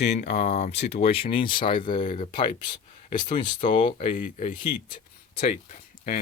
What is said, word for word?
in um, situation inside the, the pipes is to install a, a heat tape.